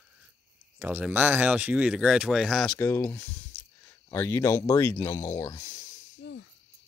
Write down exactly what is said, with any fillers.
Because in my house, you either graduate high school or you don't breathe no more.